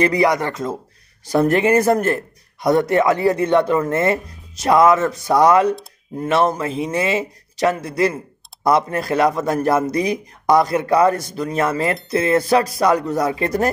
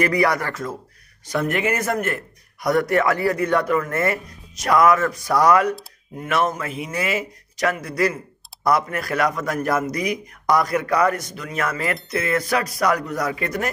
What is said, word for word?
ये भी याद रख लो, समझे कि नहीं समझे। हज़रत अली रज़ियल्लाहु तआला ने चार साल नौ महीने चंद दिन आपने खिलाफत अंजाम दी, आखिरकार इस दुनिया में तिरसठ साल गुजार के इतने